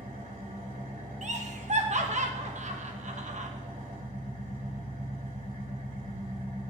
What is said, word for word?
(no speech)